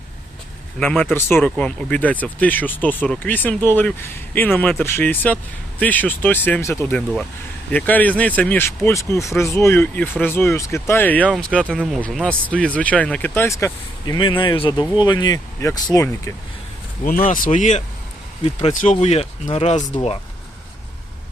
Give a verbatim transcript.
На метр сорок вам обійдеться в тисячу сто сорок вісім доларів і на метр шістдесят в тисячу сто сімдесят один долар. Яка різниця між польською фрезою і фрезою з Китаю, я вам сказати не можу. У нас стоїть звичайна китайська і ми нею задоволені як слоніки. Вона своє відпрацьовує на раз-два.